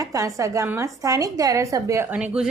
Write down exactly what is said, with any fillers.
કાંસા ગામમાં સ્થાનિક ધારાસભ્ય અને ગુજરાત